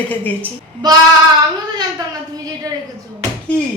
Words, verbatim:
রেখে দিয়েছি। বাহ, আমি তো জানতাম না তুমি যেটা রেখেছো। কি?